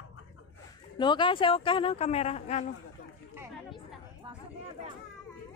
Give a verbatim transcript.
Lo guys, sewok ka na kamera ngano.